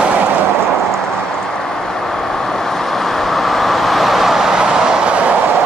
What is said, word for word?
(no speech)